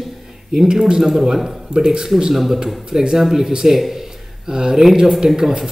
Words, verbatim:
includes number one but excludes number two. For example, if you say uh, range of ten comma fifteen